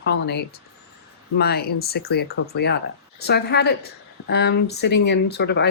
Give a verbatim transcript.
pollinate my Encyclia cochleata. So I've had it um, sitting in sort of